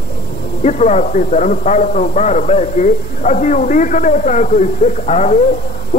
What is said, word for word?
इस वास्ते धर्मशाला तो बाहर बह के असी उड़ीकदे तां कोई सिख आवे